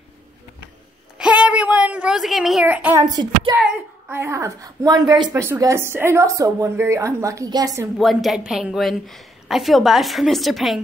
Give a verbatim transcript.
Hey everyone, Rosa Gaming here, and today I have one very special guest and also one very unlucky guest and one dead penguin. I feel bad for Mister Penguin.